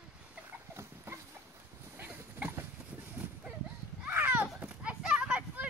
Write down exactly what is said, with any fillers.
Ow! I sat on my foot